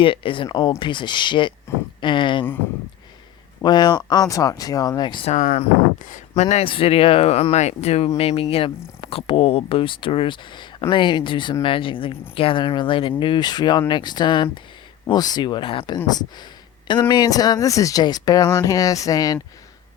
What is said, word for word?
It is an old piece of shit, and well, I'll talk to y'all next time. My next video, I might do maybe get a couple boosters. I may even do some Magic the Gathering related news for y'all next time. We'll see what happens. In the meantime, this is Jay Sparrowland here saying